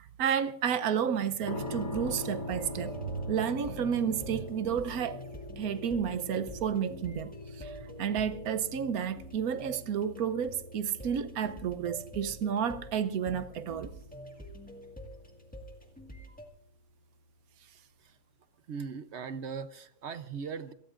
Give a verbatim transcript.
and I allow myself to grow step by step, learning from a mistake without ha- hating myself for making them. And I trusting that even a slow progress is still a progress. It's not a given up at all. Hmm, and uh, I hear